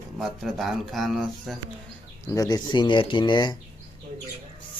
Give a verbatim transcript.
মাত্র ধান খান হচ্ছে। যদি চিনে টিনে